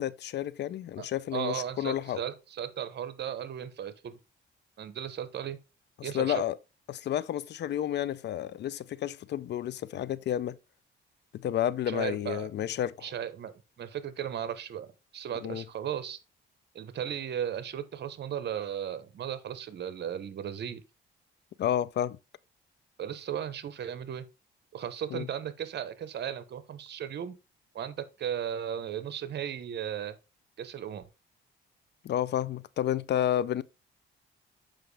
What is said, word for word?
بدأت تشارك يعني؟ أنا اه شايف إن مش اه انا كونه سألت لحقه. سألت سألت على الحوار ده، قالوا ينفع يدخل. انا ده اللي سألت عليه. ينفع أصل يشارك. لأ، أصل بقى خمستاشر يوم يعني، فلسه في كشف طبي ولسه في حاجات ياما بتبقى قبل مش ما عارف ي... بقى. ما يشاركوا. مش عارف ما ما الفكرة كده، ما اعرفش بقى، بس بعد أس- مم. خلاص. البتالي انشيلوتي خلاص مضى ل- مضى خلاص ال- ال- البرازيل. اه فاهم. فلسه بقى نشوف هيعملوا ايه. وخاصة انت مم. عندك كاس ع- كاس عالم كمان خمستاشر يوم، وعندك آه، نص نهائي آه، كاس الامم. اه فاهمك. طب انت